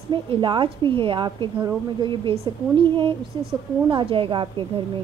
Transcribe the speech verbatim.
इसमें इलाज भी है। आपके घरों में जो ये बेसुकूनी है उससे सुकून आ जाएगा आपके घर में।